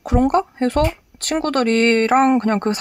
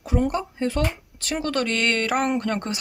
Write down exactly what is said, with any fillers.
그런가 해서 친구들이랑 그냥 그